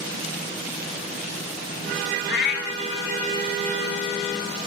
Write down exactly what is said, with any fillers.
(no speech)